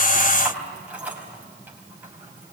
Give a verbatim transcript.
(no speech)